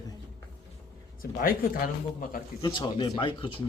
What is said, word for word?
마이크 다는 것만 가르쳐 주세요. 그렇죠. 네, 마이크 중요.